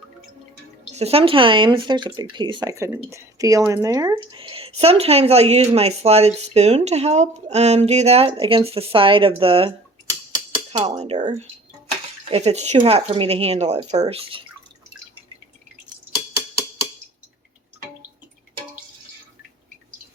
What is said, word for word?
So sometimes, there's a big piece I couldn't feel in there. Sometimes I'll use my slotted spoon to help um, do that against the side of the colander if it's too hot for me to handle at first.